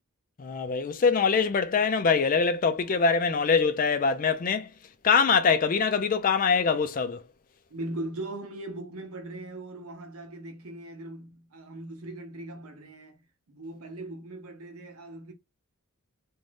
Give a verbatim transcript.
हाँ भाई, उससे नॉलेज बढ़ता है ना भाई, अलग अलग टॉपिक के बारे में नॉलेज होता है, बाद में अपने काम आता है, कभी ना कभी तो काम आएगा वो सब। बिल्कुल, जो हम ये बुक में पढ़ रहे हैं और वहां जाके देखेंगे, अगर हम दूसरी कंट्री का पढ़ रहे हैं, वो पहले बुक में पढ़ रहे थे, अगर फिर